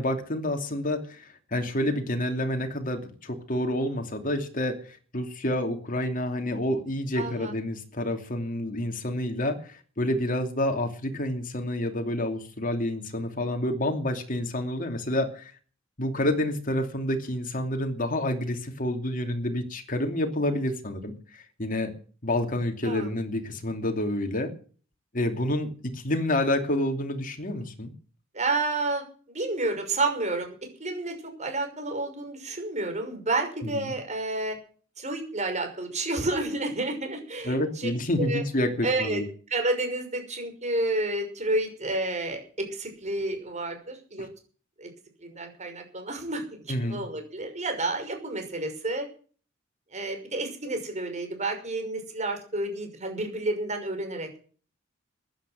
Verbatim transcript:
Baktığında aslında, yani, şöyle bir genelleme ne kadar çok doğru olmasa da, işte, Rusya, Ukrayna, hani, o Hı iyice hı. Karadeniz tarafının insanıyla, böyle, biraz daha Afrika insanı ya da, böyle, Avustralya insanı falan, böyle, bambaşka insanlar oluyor ya. Mesela bu Karadeniz tarafındaki insanların daha agresif olduğu yönünde bir çıkarım yapılabilir sanırım. Yine Balkan Hıı. ülkelerinin bir kısmında da öyle. Eee, bunun iklimle alakalı olduğunu düşünüyor musun? Aaa, bilmiyorum, sanmıyorum. İklimle çok alakalı olduğunu düşünmüyorum. Belki de, Hımm. eee, tiroidle alakalı bir şey olabilir. Evet, il Çünkü ilginç bir yaklaşım evet, olabilir. Karadeniz'de çünkü tiroid, eee, eksikliği vardır. İyot eksikliğinden kaynaklanan Hı belki o hı. olabilir ya da yapı meselesi. Eee, bir de eski nesil öyleydi. Belki yeni nesil artık öyle değildir. Hani, birbirlerinden öğrenerek.